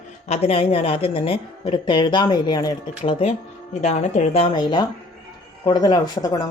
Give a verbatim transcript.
അതിനായി ഞാൻ ആദ്യം തന്നെ ഒരു തെഴുതാമയിലയാണ് എടുത്തിട്ടുള്ളത്. ഇതാണ് തെഴുതാമയില. കൂടുതൽ ഔഷധ ഗുണം